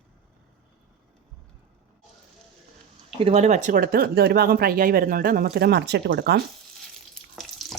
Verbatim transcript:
ഇതുപോലെ വച്ച് കൊടുത്ത് ഇത് ഒരു ഭാഗം ഫ്രൈ ആയി വരുന്നുണ്ട്. നമുക്കിത് മറിച്ചിട്ട് കൊടുക്കാം.